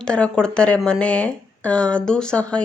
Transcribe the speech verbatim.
ಥರ ಕೊಡ್ತಾರೆ ಮನೆ ಅದು ಸಹ